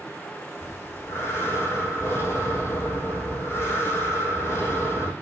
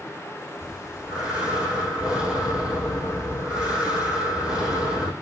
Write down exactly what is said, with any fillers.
(no speech)